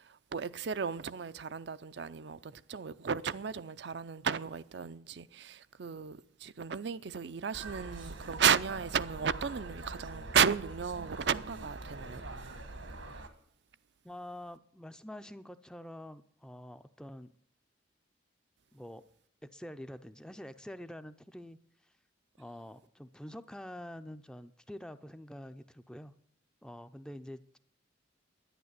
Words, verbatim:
뭐 엑셀을 엄청나게 잘한다든지 아니면 어떤 특정 외국어를 정말 정말 잘하는 동료가 있다든지 그 지금 선생님께서 일하시는 그런 분야에서는 어떤 능력이 가장 좋은 능력으로 평가가 되나요? 아, 말씀하신 것처럼 어, 어떤 뭐 엑셀이라든지 사실 엑셀이라는 툴이 어, 좀 분석하는 전 툴이라고 생각이 들고요. 어, 근데 이제